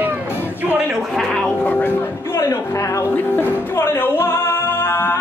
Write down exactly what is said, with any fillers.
You want to know how? You want to know how? You want to know why?